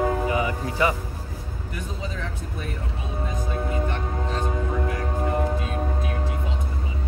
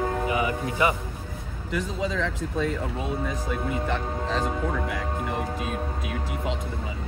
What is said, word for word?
Uh, can we tell? Does the weather actually play a role in this? Like when you talk as a quarterback, you know, do you do you default to the run?